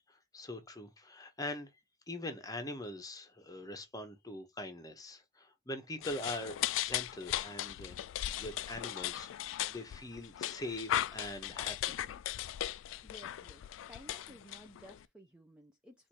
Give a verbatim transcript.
So true. And even animals uh, respond to kindness. When people are gentle and uh, with animals, they feel safe and happy. Yes, yes. Kindness is not just for humans, it's